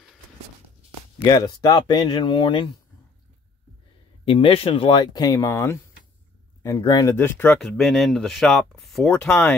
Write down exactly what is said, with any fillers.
Got a stop engine warning. Emissions light came on. And granted, this truck has been into the shop four times.